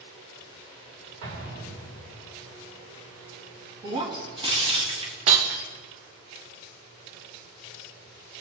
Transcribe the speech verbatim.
Yes.